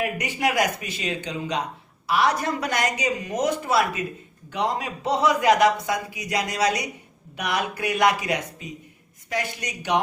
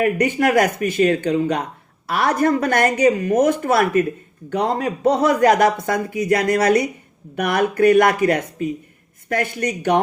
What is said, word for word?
Additional recipe share करूंगा। आज हम बनाएंगे मोस्ट वांटेड, गांव में बहुत ज़्यादा पसंद की जाने वाली दाल करेला की रेसिपी। स्पेशली गांव